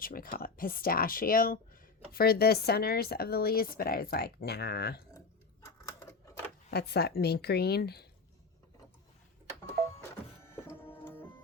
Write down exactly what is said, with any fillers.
whatchamacallit, pistachio for the centers of the leaves, but I was like, nah. That's that mint green.